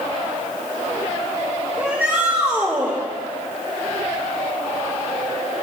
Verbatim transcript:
(no speech)